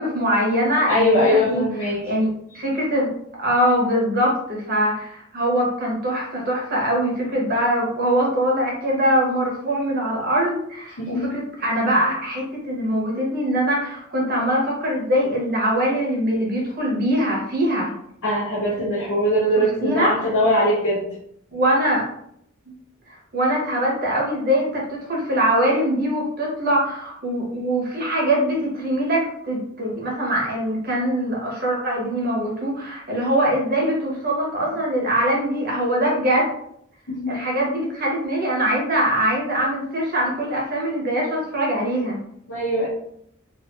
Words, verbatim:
معينة ايوه ايوه يحبوا. فهماكي. يعني فكرة ال- اه بالظبط. فهو كان تحفة تحفة قوي. فكرة بقى وهو طالع كده مرفوع من على الأرض. وفكرة أنا بقى حتة اللي موتتني إن أنا كنت عمالة أفكر إزاي العوالم اللي بيدخل بيها فيها. انا اتهبلت من الحوار ده لدرجه ان انا شفتيها؟ قعدت ادور عليه بجد. وأنا وانا اتهبلت قوي ازاي انت بتدخل في العوالم دي وبتطلع. و- وفي حاجات بتترمي لك ت- ت- مثلا مع ان كان الاشرار عايزين يموتوه، اللي هو ازاي بتوصلك اصلا للاعلام دي. هو ده بجد. الحاجات دي بتخلي دماغي انا عايزه عايزه اعمل سيرش عن كل الافلام اللي زيها عشان اتفرج عليها. ايوه